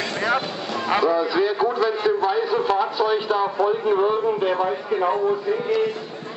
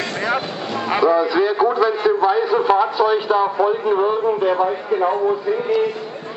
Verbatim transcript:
So, es wäre gut, wenn Sie dem weißen Fahrzeug da folgen würden. Der weiß genau, wo es hingeht.